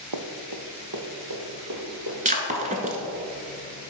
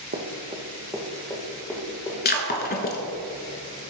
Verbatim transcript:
(no speech)